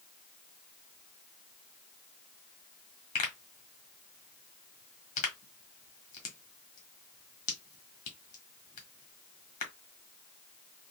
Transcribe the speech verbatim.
(no speech)